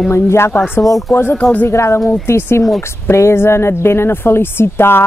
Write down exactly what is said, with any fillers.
Menjar qualsevol cosa que els agrada moltíssim, ho expressen, et venen a felicitar.